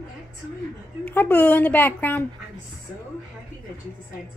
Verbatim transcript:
Hi, Boo, in the background. I'm so happy that you decided to